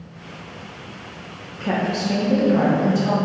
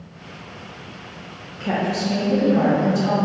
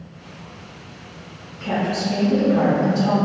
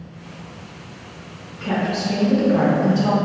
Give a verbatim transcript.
Cat just came into the garden and told